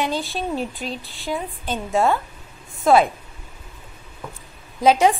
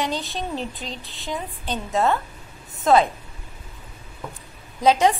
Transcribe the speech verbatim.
replenishing nutrients in the soil. Let us